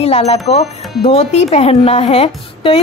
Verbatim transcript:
लाला को धोती पहनना है। तो